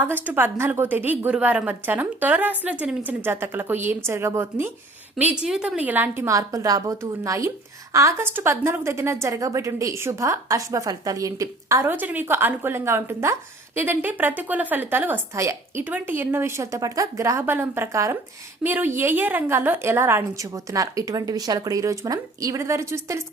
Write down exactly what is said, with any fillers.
August పద్నాలుగో తేదీ గురువారం మధ్యాహ్నం తులారాశిలో జన్మించిన జాతకులకు ఏం జరగబోతుంది, మీ జీవితంలో ఎలాంటి మార్పులు రాబోతూ ఉన్నాయి, ఆగస్టు పద్నాలుగు తేదీన జరగబోయేటువంటి శుభ అశుభ ఫలితాలు ఏంటి, ఆ రోజున మీకు అనుకూలంగా ఉంటుందా లేదంటే ప్రతికూల ఫలితాలు వస్తాయా, ఇటువంటి ఎన్నో విషయాలతో పాటుగా గ్రహ బలం ప్రకారం మీరు ఏ ఏ రంగాల్లో ఎలా రాణించబోతున్నారు, ఇటువంటి విషయాలు కూడా ఈ రోజు మనం ఈ వీడియో ద్వారా చూసి తెలుసు.